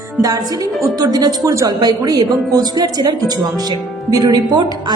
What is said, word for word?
দার্জিলিং, উত্তর দিনাজপুর, জলপাইগুড়ি এবং কোচবিহার জেলার কিছু অংশে। Bureau report.